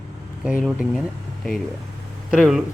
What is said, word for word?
കയ്യിലോട്ട് ഇങ്ങനെ ടൈറ്റ് വരാം. ഇത്രയേ ഉള്ളൂ.